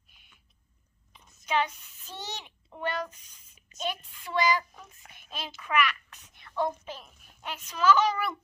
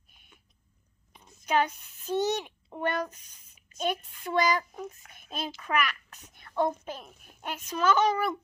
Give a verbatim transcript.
The seed will, it swells and cracks open, and small root